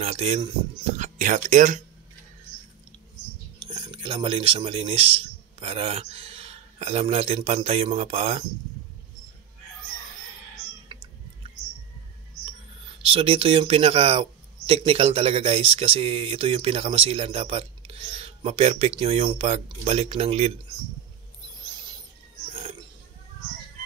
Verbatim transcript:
natin i-hot air. Yan, kailangan malinis na malinis para alam natin pantay yung mga paa. So dito yung pinaka technical talaga guys, kasi ito yung pinakamasilan. Dapat ma-perfect nyo yung pagbalik ng lead.